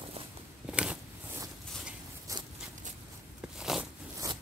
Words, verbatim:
(no speech)